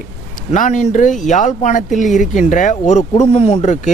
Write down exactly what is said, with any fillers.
நான் இன்று யாழ்ப்பாணத்தில் இருக்கின்ற ஒரு குடும்பம் ஒன்றுக்கு